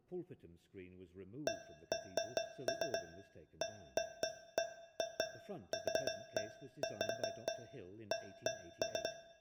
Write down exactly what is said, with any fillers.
pulpitum screen was removed from the cathedral, so the organ was taken down. The front of the present case was designed by Doctor Hill in eighteen eighty-eight.